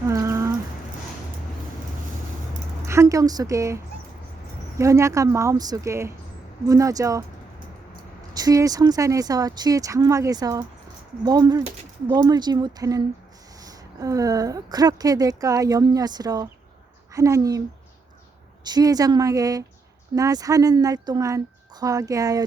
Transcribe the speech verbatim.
어, 환경 속에 연약한 마음 속에 무너져 주의 성산에서 주의 장막에서 머물, 머물지 못하는 어, 그렇게 될까 염려스러 하나님 주의 장막에 나 사는 날 동안 거하게 하여